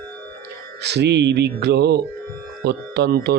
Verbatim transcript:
শ্রী বিগ্রহ অত্যন্ত